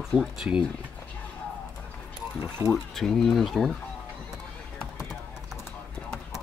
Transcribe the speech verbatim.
fourteen. Number fourteen is the winner.